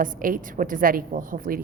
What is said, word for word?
plus eight. What does that equal? Hopefully